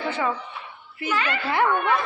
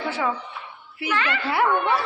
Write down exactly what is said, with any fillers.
সব ফিস দেখা, হ্যাঁ বাবা।